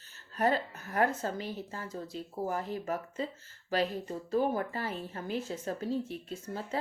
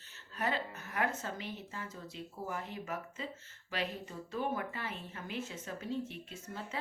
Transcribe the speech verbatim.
हर हर समय हितां जो जेको आहे वक़्तु वहे थो तो वटां ई हमेशह सभिनी जी क़िस्मत